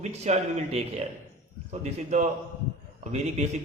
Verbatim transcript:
which charge we will take here. So this is the a very basic